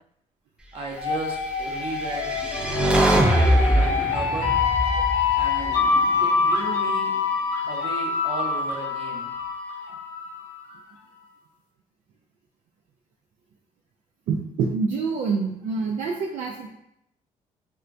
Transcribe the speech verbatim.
I just reread The Infinite Hour and it blew me away all over again. June, uh, that's a classic.